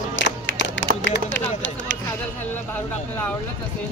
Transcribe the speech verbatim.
सादर झालेला भारूड आपल्याला आवडलाच असेल.